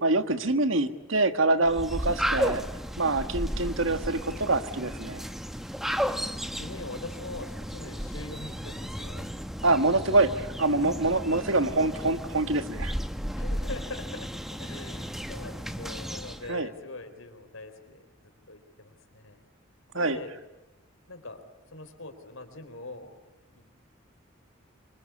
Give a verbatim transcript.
まあ、よくジムに行って体を動かして、まあ、筋, 筋トレをすることが好きですね。あ、ものすごい、あ、も, も, も, のものすごいもう 本, 本, 本気ですね。はい。すごいジムも大好きでずっと行ってますね。はい。なんかそのスポーツ、まあ、ジムを